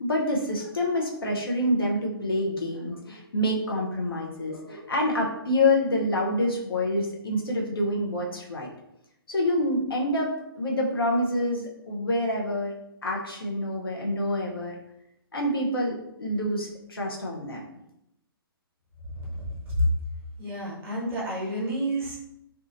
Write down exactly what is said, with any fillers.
But the system is pressuring them to play games, make compromises, and appear the loudest voice instead of doing what's right. So you end up with the promises wherever, action nowhere, nowhere, and people lose trust on them. Yeah, and the irony is